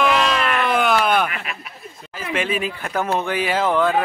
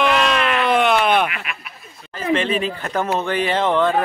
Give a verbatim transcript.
पहली इनिंग खत्म हो गई है और